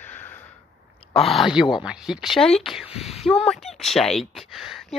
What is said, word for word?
Ah, oh, you want my dick shake? You want my dick shake?